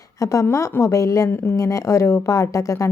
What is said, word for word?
അപ്പം അമ്മ മൊബൈലിൽ ഇങ്ങനെ ഓരോ പാട്ടൊക്കെ കണ്ട്